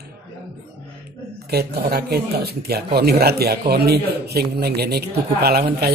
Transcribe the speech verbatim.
ketok ora ketok sing diakoni ora diakoni sing ning ngene Tugu Pahlawan kaya